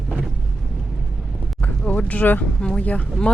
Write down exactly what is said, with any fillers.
Отже, моя